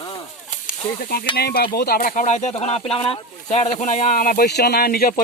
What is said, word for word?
से कंक्रीट नहीं बहुत आबड़ा खबड़ा होते तक पे साइड देखो ना यहाँ बैस निज